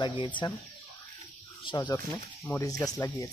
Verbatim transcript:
লাগিয়েছেন সযত্নে মরিচ গাছ লাগিয়েছেন।